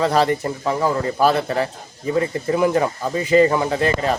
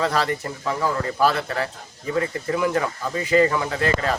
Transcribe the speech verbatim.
சிவதாதி சென்றிருப்பாங்க. அவருடைய பாதத்தில் இவருக்கு திருமஞ்சனம் அபிஷேகம் என்றதே கிடையாது.